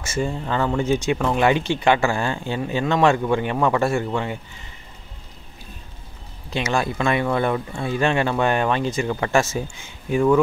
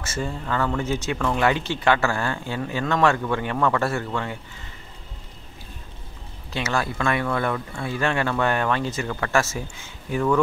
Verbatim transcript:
Box ஆனால் முடிஞ்சிடுச்சு. இப்போ நான் உங்களை அடுக்கி காட்டுறேன். என் என்னம்மா இருக்குது பாருங்கள், எம்மா பட்டாசு இருக்குது பாருங்கள். ஓகேங்களா, இப்போ நான் இவங்கள இதாங்க நம்ம வாங்கி வச்சுருக்க பட்டாசு. இது ஒரு